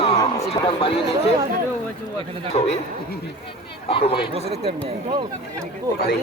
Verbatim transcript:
বাড়িয়ে দিয়েছে আক্রমণে